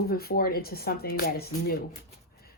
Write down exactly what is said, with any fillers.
moving forward into something that is new.